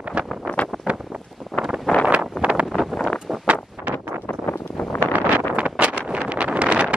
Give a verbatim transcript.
(no speech)